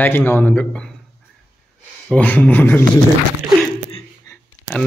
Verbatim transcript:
Packing ആവുന്നുണ്ട്. ഓ മൂന്ന്